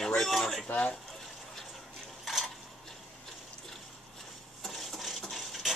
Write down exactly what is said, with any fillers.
Raping up with that.